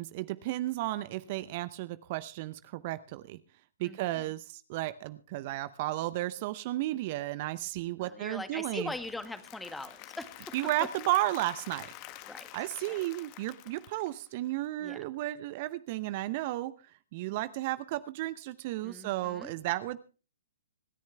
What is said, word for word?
It depends on if they answer the questions correctly Mhm. because, like, uh, because I follow their social media and I see Uh, what you're they're like, "I see why doing. you don't have twenty dollars." You were at the bar last night. Right, I right. see your your post and your Yeah. what everything, and I know you like to have a couple drinks or two, so Mhm. is that what